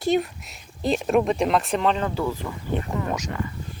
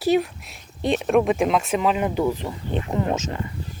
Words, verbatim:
і робити максимальну дозу, яку можна.